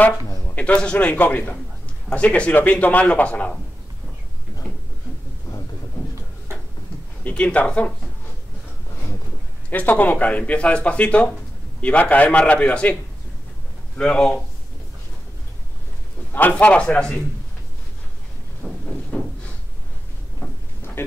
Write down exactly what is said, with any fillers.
entonces es una incógnita. Así que si lo pinto mal no pasa nada. Y quinta razón. Esto como cae, empieza despacito y va a caer más rápido así. Luego, alfa va a ser así.